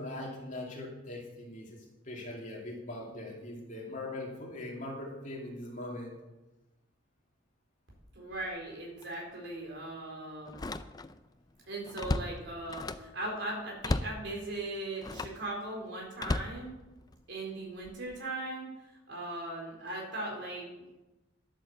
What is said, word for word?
Like nature texting is especially a big part that is the Marvel uh, Marvel film in this moment. Right, exactly. Um, and so like uh, I, I I think I visited Chicago one time in the winter time. Um, I thought like